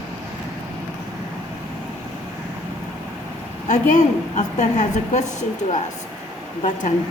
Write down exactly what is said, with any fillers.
Again, Akhtar has a question to ask. Button.